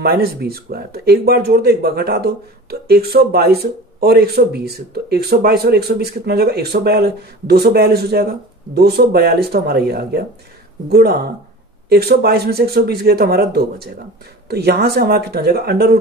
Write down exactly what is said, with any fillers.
Minus B square. तो एक बार जोड़ दो एक बार घटा दो, तो एक सौ बाईस और एक सौ बीस, तो एक सौ बाईस और एक सौ बीस कितना हो जाएगा, एक सौ बयालीस, दो सौ बयालीस हो जाएगा। दो सौ बयालीस तो हमारा ये आ गया, गुणा एक सौ बाईस में से एक सौ बीस गया तो हमारा दो बचेगा। तो यहां से हमारा कितना हो जाएगा, अंडर रूट